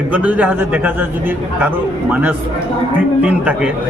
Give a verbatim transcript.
এক ঘন্টা যদি হাজার দেখা যায় যদি কারো মাইনাস তিন থাকে